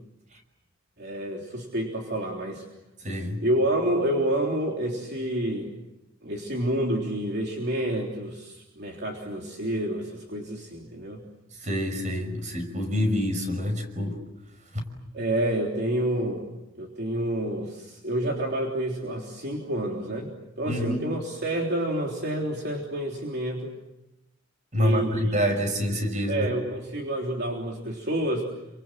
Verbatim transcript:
é suspeito para falar, mas Sim. eu amo, eu amo esse, esse mundo de investimentos, mercado financeiro, essas coisas assim, entendeu? Sei, sei. Você, tipo, vive isso, né? Tipo, É, eu tenho, eu tenho, eu já trabalho com isso há cinco anos, né? Então assim, eu tenho uhum. uma certa, uma certa, um certo conhecimento Uma e maturidade, assim se diz, né? é, eu consigo ajudar algumas pessoas.